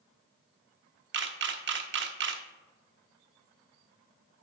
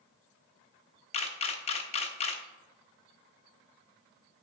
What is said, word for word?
(no speech)